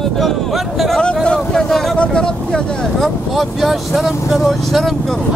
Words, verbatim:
बरतरफ किया जाए, बरतरफ किया जाए। माफिया शर्म करो, शर्म करो।